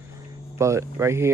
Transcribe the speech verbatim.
But right here,